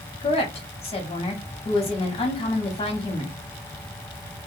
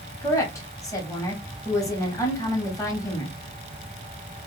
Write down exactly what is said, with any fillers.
"Correct," said Warner, who was in an uncommonly fine humor.